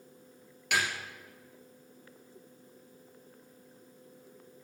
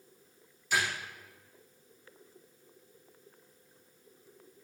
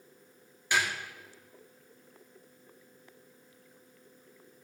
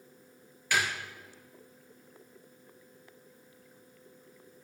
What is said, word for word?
(no speech)